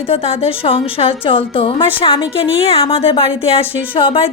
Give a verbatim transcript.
তো তাদের সংসার চলতো। আমার স্বামীকে নিয়ে আমাদের বাড়িতে আসি, সবাই